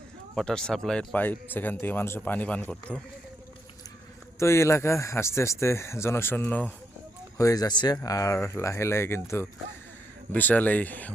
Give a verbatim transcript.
Water সাপ্লাইয়ের pipe, যেখান থেকে মানুষ পানি পান করত। তো এই এলাকা আস্তে আস্তে জনশূন্য হয়ে যাচ্ছে, আর লাহে লাহে কিন্তু বিশাল এই